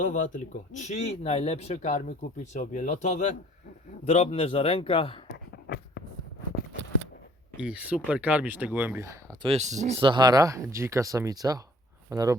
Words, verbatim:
Tylko trzy najlepsze karmy kupić sobie lotowe, drobne żarenka i super karmić te gołębie. A to jest Sahara, dzika samica. Ona robi